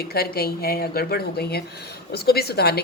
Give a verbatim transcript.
बिखर गई हैं या गड़बड़ हो गई हैं उसको भी सुधारने